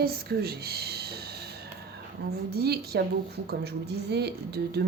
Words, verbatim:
Qu'est-ce que j'ai ? On vous dit qu'il y a beaucoup, comme je vous le disais, de, de